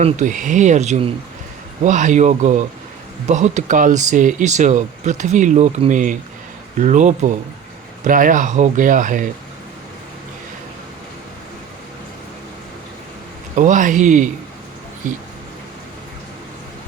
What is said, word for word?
परंतु हे अर्जुन, वह योग बहुत काल से इस पृथ्वी लोक में लोप प्राय हो गया है। वह ही